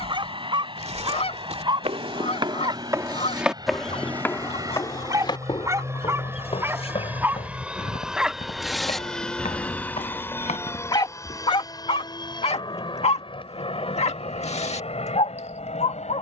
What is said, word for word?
(no speech)